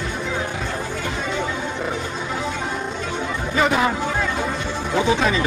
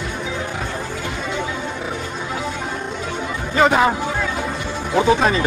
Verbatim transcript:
여자 오토타니